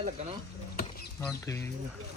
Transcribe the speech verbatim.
ਲੱਗਣਾ ਹਾਂ ਠੀਕ